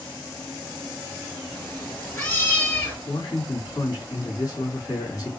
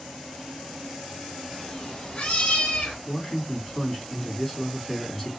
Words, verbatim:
Washington plunged into dismal affairs.